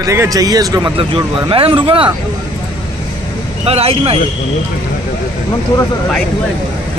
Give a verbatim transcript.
देखिए चाहिए इसको, मतलब झूठ बोल। मैडम रुको ना, राइट में थोड़ा सा राइट हुआ है।